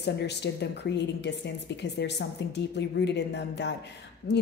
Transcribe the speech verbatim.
misunderstood them creating distance because there's something deeply rooted in them that, you